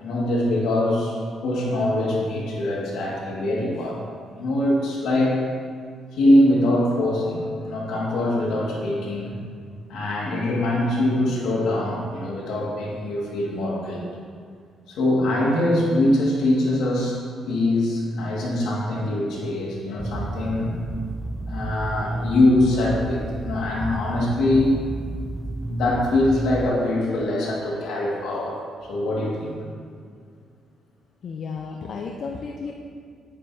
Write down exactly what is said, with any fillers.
you know, just because ocean always meets you exactly where you are. You know, it's like healing without forcing, you know, comforts without speaking, and it reminds you to slow down, you know, without making you feel more guilt. So I guess beaches teaches us peace uh, isn't something you chase, you know, something uh, you set with, you know, and honestly, that feels like a beautiful lesson to carry forward. So what do you think? Yeah, I completely